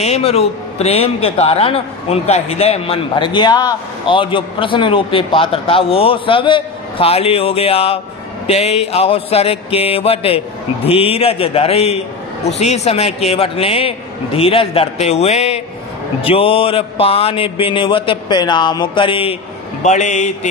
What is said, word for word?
प्रेम रूप प्रेम के कारण उनका हृदय मन भर गया और जो प्रश्न रूपी पात्र था वो सब खाली हो गया। ते अवसर केवट धीरज धरी, उसी समय केवट ने धीरज धरते हुए जोर पान बिनवत प्रणाम करे, बड़े